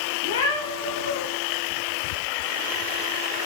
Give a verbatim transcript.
(no speech)